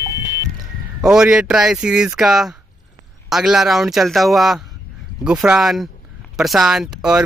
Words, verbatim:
और ये tri series का अगला राउंड चलता हुआ गुफरान, प्रशांत और